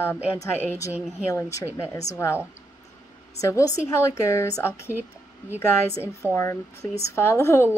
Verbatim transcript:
um, anti-aging healing treatment as well. So we'll see how it goes. I'll keep you guys informed. Please follow along.